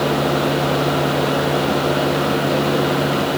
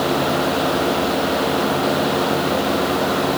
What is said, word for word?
(no speech)